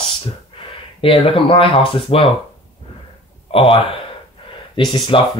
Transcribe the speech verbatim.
Yeah, look at my house as well. Oh, this is lovely.